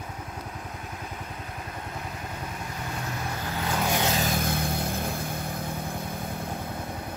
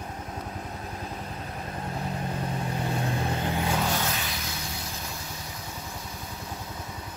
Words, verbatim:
(no speech)